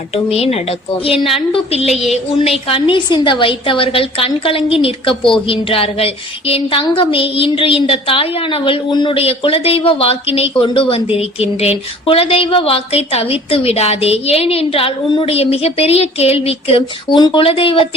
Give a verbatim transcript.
மட்டுமே நடக்கும். என் அன்பு பிள்ளையே, உன்னை கண்ணீர் சிந்த வைத்தவர்கள் கண்கலங்கி நிற்க போகின்றார்கள். என் தங்கமே, இன்று இந்த தாயானவள் உன்னுடைய குலதெய்வ வாக்கினை கொண்டு வந்திருக்கின்றேன். குலதெய்வ வாக்கை தவிர்த்து விடாதே. ஏனென்றால் உன்னுடைய மிகப்பெரிய கேள்விக்கு உன் குலதெய்வத்தை